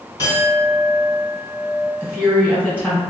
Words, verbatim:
The fury of the tempest.